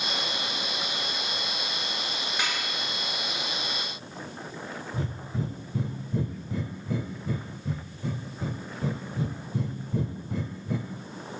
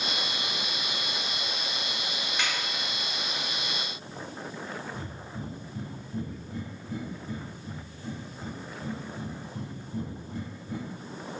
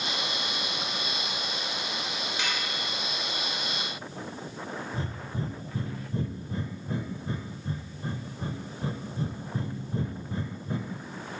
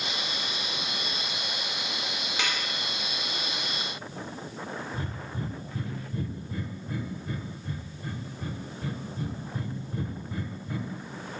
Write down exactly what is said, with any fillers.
(no speech)